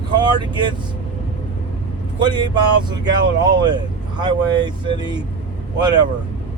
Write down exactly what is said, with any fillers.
car that gets twenty-eight miles to the gallon all in, highway, city, whatever,